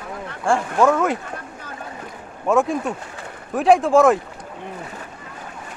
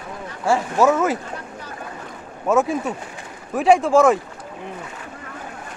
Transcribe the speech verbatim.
হ্যাঁ বড় রুই, বড় কিন্তু দুইটাই তো বড়ই।